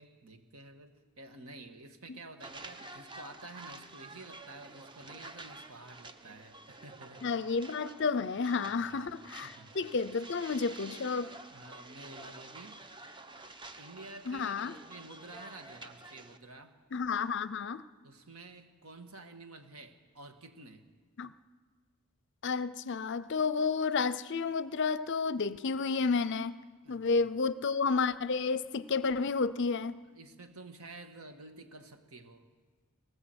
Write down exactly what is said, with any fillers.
देखते हैं नहीं, इसमें क्या होता है जिसको आता है ना उसको इजी लगता है, और उसको नहीं आता ना उसको हार्ड लगता हाँ, है। ये बात तो है, हाँ। ठीक है, तो तुम मुझे पूछो अब। हाँ, मैं बता रहा हूँ अभी। इंडिया की हाँ, अपनी मुद्रा है ना, जो राष्ट्रीय मुद्रा, हाँ, हाँ, हाँ, उसमें कौन सा एनिमल है और कितने? हाँ। अच्छा, तो वो राष्ट्रीय मुद्रा तो देखी हुई है मैंने। वे अच्छा, वो तो हमारे सिक्के पर भी होती है। इसमें तुम शायद गलती कर सकती हो।